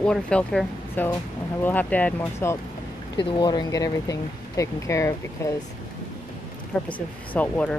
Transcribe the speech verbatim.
water filter, so we'll have to add more salt to the water and get everything taken care of, because the purpose of salt water